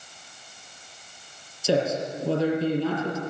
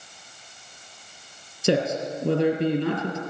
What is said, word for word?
Six, whether it be United